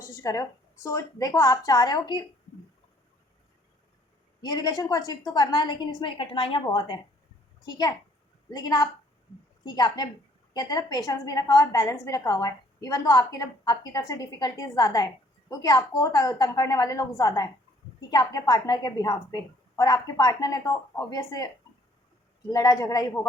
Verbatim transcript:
कोशिश कर रहे हो। सोच देखो, आप चाह रहे हो कि ये रिलेशन को अचीव तो करना है, लेकिन इसमें कठिनाइयाँ बहुत हैं, ठीक है। लेकिन आप ठीक है, आपने कहते हैं ना पेशेंस भी रखा हुआ है, बैलेंस भी रखा हुआ है। इवन तो आपकी आपकी तरफ से डिफ़िकल्टीज ज़्यादा है, क्योंकि तो आपको तंग करने वाले लोग ज़्यादा हैं, ठीक है, आपके पार्टनर के बिहाफ पे। और आपके पार्टनर ने तो ऑब्वियसली लड़ा झगड़ा ही होगा।